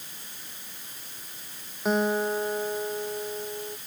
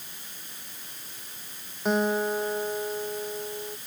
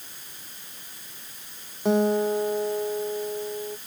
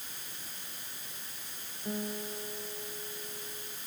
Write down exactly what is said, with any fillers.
(no speech)